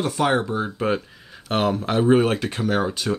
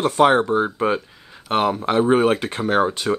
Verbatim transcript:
the Firebird, but um, I really like the Camaro too.